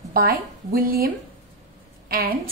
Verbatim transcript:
by William and